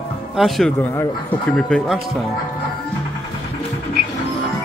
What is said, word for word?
I should have done it. I got cooking repeat last time.